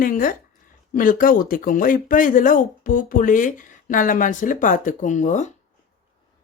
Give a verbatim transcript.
நீங்கள் மில்கை ஊற்றிக்கோங்க. இப்போ இதில் உப்பு புளி நல்ல மனசில் பார்த்துக்கோங்க.